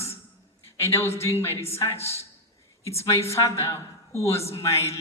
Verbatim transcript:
and I was doing my research. It's my father who was my